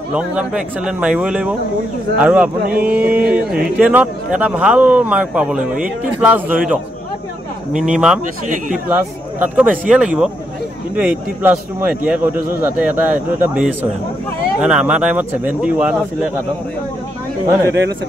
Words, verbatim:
লং জাম্পটো excellent মাৰিবই লাগিব আৰু আপুনি ৰিটেনত এটা ভাল মাৰ্ক পাব লাগিব এইটি প্লাছ ধৰি দিয়ক মিনিমাম এইটি প্লাছ তাতকৈ বেছিয়ে লাগিব কিন্তু এইটি প্লাছটো মই এতিয়াই কৈ দিছোঁ যাতে এটা এইটো এটা বেছ হয় কাৰণ আমাৰ টাইমত ছেভেণ্টি ওৱান আছিলে কাটক হয়